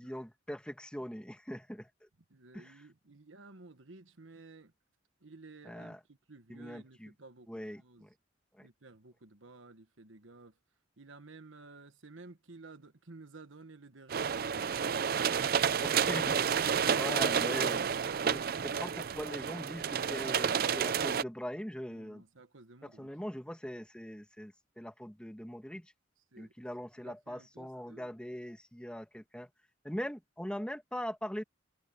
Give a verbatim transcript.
Yo, perfectionné. Euh, il, il y a Modric, mais il est un Ah, petit plus il est vieux, un il ne fait petit. pas beaucoup de Ouais, ouais, choses. ouais. Il perd beaucoup de balles, il fait des gaffes. Il a même, euh, c'est même qu'il a, do- qu'il nous a donné le dernier but contre Ouais, mais je sais pas pourquoi les gens disent que c'est c'est la faute de Brahim. Je, Non, c'est à cause de Modric. personnellement, je vois c'est c'est c'est c'est la faute de, de Modric, vu C'est qu'il a lancé c'est la la passe faute de, sans de- regarder s'il y a quelqu'un. Et même, on n'a même pas parlé